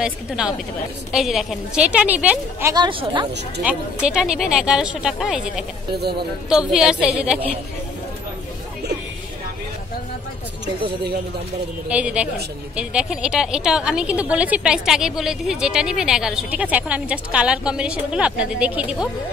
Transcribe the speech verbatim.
কিন্তু নাও পেতে পারেন। এই যে দেখেন যেটা নেবেন এগারোশো না, যেটা নেবেন এগারোশো টাকা। এই যে দেখেন তো ভিউয়ার্স, এই যে দেখেন এই যে দেখেন এই যে দেখেন এটা এটা আমি কিন্তু বলেছি প্রাইসটা আগেই বলে দিয়েছি, যেটা নেবেন এগারোশো। ঠিক আছে, এখন আমি জাস্ট কালার কম্বিনেশন গুলো আপনাদের দেখিয়ে দিব।